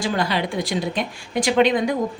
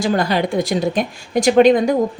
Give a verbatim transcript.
பச்சை மிளகாய் எடுத்து வச்சுட்டுருக்கேன். மிச்சப்படி வந்து உப்பு